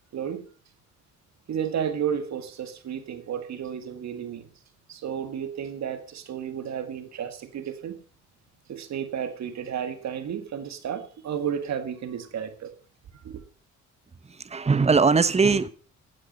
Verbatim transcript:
Glory? His entire glory forces us to rethink what heroism really means. So, do you think that the story would have been drastically different if Snape had treated Harry kindly from the start, or would it have weakened his character? Well, honestly,